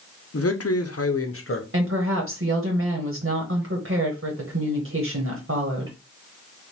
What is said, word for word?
Victory is highly instructive. And perhaps the elder man was not unprepared for the communication that followed.